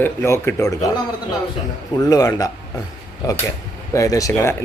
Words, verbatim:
Lock ഇട്ട് കൊടുക്കാം. Full വേണ്ട. ഓക്കെ, ഏകദേശം ഇങ്ങനെ